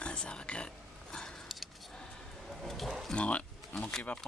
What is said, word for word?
Let's have a go. Right, we'll give up